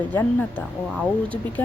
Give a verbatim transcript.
জান্নাতা ও আউযু বিকা